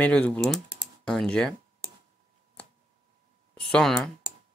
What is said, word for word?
Melodi bulun önce. Sonra